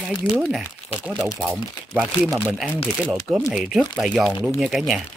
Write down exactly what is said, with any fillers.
lá dứa nè, còn có đậu phộng. Và khi mà mình ăn thì cái loại cốm này rất là giòn luôn nha cả nhà.